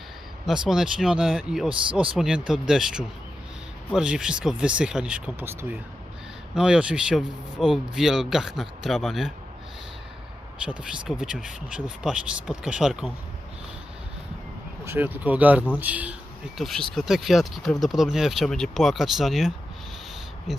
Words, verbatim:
nasłonecznione i os osłonięte od deszczu. Bardziej wszystko wysycha niż kompostuje. No i oczywiście wilgachna trawa, nie? Trzeba to wszystko wyciąć. Muszę tu wpaść spod kaszarką. Muszę ją tylko ogarnąć. I to wszystko, te kwiatki prawdopodobnie Ewcia będzie płakać za nie. Więc